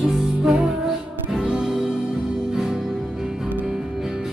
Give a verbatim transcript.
(no speech)